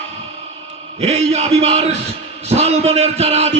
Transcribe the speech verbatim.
এই আবিবার শালবনের যারা